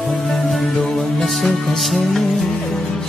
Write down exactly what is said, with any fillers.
我们都忘了是感谢。